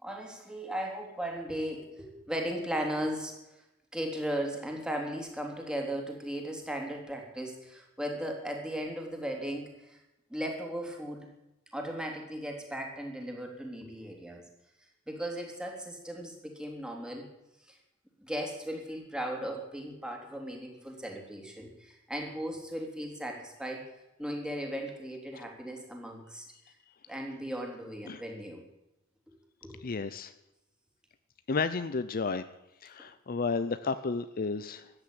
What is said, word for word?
Honestly, I hope one day wedding planners, caterers, and families come together to create a standard practice where the, at the end of the wedding, leftover food automatically gets packed and delivered to needy areas. Because if such systems became normal, guests will feel proud of being part of a meaningful celebration, and hosts will feel satisfied knowing their event created happiness amongst and beyond the ve- venue. Yes. Imagine the joy while the couple is